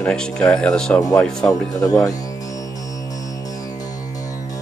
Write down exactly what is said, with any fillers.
and actually go out the other side and wave fold it the other way.